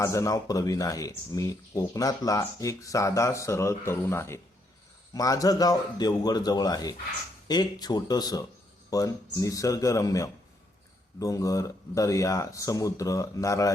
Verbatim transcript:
माझं नाव प्रवीण आहे. मी कोकणातला एक साधा सरळ तरुण आहे. माझं गाव देवगड जवळ आहे. एक छोटंसं पण निसर्गरम्य डोंगर, दर्या, समुद्र, नारळा